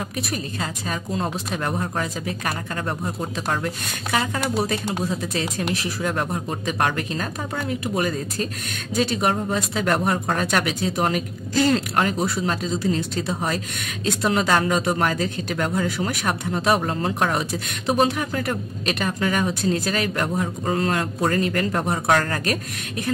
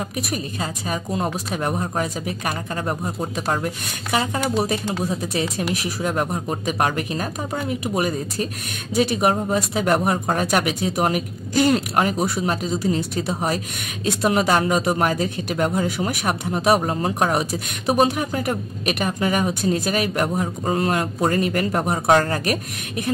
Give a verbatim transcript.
সবকিছুই লেখা আছে, আর কোন অবস্থায় ব্যবহার করা যাবে, কারা কারা ব্যবহার করতে পারবে। কারা কারা বলতে এখানে বোঝাতে চেয়েছি আমি শিশুরা ব্যবহার করতে পারবে কিনা। তারপর আমি একটু বলে দিচ্ছি যে এটি গর্ভাবস্থায় ব্যবহার করা যাবে, যেহেতু অনেক অনেক ওষুধ মাতৃদুগ্ধে নিঃসৃত হয়। স্তন্যদানরত মায়েদের ক্ষেত্রে ব্যবহারের সময় সাবধানতা অবলম্বন করা উচিত। তো বন্ধুরা আপনারা এটা এটা আপনারা হচ্ছে নিজেরাই ব্যবহার পড়ে নেবেন ব্যবহার করার আগে। এখানে